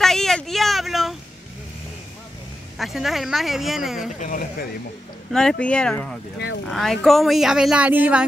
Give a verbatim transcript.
está ahí el diablo. Haciéndose el maje viene. Que no les pedimos. ¿No les pidieron? Ay, ¿cómo? Y a velar iban.